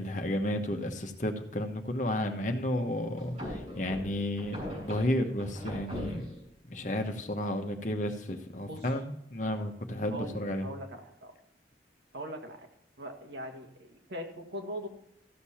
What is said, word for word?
الهجمات والاسيستات والكلام ده كله، مع مع انه يعني ظهير، بس يعني مش عارف صراحة اقول لك ايه، بس هو بص فعلا انا كنت بحب هقول اتفرج عليه. هقول لك على حاجه، اقول لك على حاجه، ف- يعني ف- خد برضه